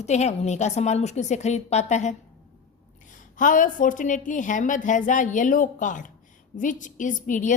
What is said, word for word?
हैं उन्हीं का सामान मुश्किल से खरीद पाता है। However, fortunately, Ahmed has a yellow card, which is P D S